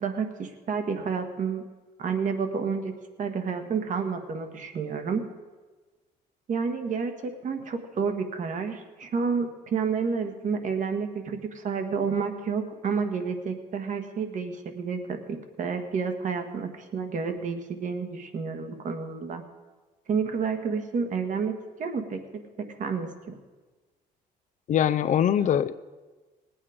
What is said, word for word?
daha kişisel bir hayatın, anne baba olunca kişisel bir hayatın kalmadığını düşünüyorum. Yani gerçekten çok zor bir karar. Şu an planlarımın arasında evlenmek ve çocuk sahibi olmak yok ama gelecekte her şey değişebilir tabii ki de. Biraz hayatın akışına göre değişeceğini düşünüyorum bu konuda. Senin kız arkadaşın evlenmek istiyor mu peki? Bir tek sen mi istiyorsun? Yani onun da